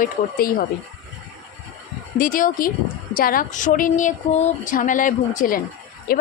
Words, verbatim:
Wait করতেই হবে। দ্বিতীয় কি, যারা শরীর নিয়ে খুব ঝামেলায় ভুগছিলেন,